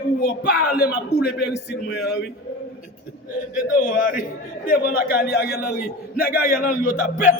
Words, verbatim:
Ou on parle ma boule Bercy moi oui. Et toi devant la Cali Ariel Henry, nèg Ariel Henry t'a pété